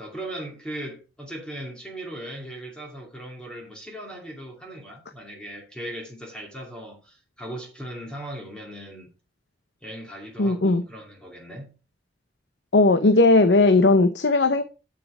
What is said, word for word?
그러면 그 어쨌든 취미로 여행 계획을 짜서 그런 거를 뭐 실현하기도 하는 거야? 만약에 계획을 진짜 잘 짜서 가고 싶은 상황이 오면은 여행 가기도 응, 하고 응. 그러는 거겠네? 어, 이게 왜 이런 취미가 생,